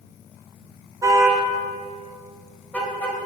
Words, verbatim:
(no speech)